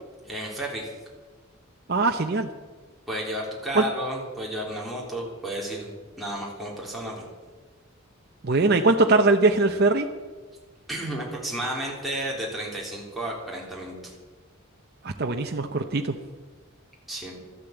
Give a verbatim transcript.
En ferry. Ah, genial. Puedes llevar tu ¿Cuán- carro, puedes llevar una moto, puedes ir nada más como persona. Buena, ¿y cuánto tarda el viaje en el ferry? Aproximadamente de treinta y cinco a cuarenta minutos. Ah, está buenísimo, es cortito. Sí.